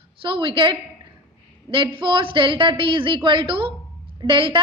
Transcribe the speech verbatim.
So we get net force delta T is equal to delta